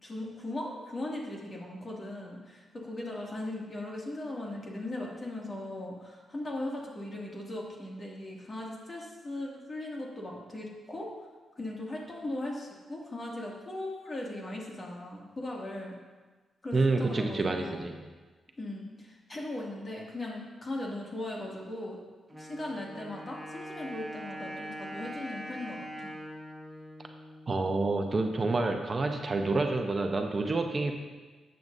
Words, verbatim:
주, 구멍? 구멍이들이 되게 많거든. 그래서 거기다가 간식 여러 개 숨겨놓으면 이렇게 냄새 맡으면서 한다고 해가지고 이름이 노즈워킹인데, 이게 강아지 스트레스 풀리는 것도 막 되게 좋고 그냥 좀 활동도 할 수 있고, 강아지가 코를 되게 많이 쓰잖아, 후각을. 그래서 음, 좋다고 그치, 그치, 많이 해가지고 쓰지. 음, 해보고 있는데, 그냥 강아지가 너무 좋아해가지고 시간 날 때마다, 심심해 보일 때마다 좀 자주 해주는 편인 것 같아. 어, 너 정말 강아지 잘 놀아주는구나. 난 노즈워킹이